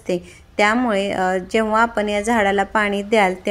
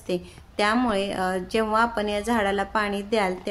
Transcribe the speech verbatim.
त्यामुळे जेव्हा आपण या झाडाला पाणी द्याल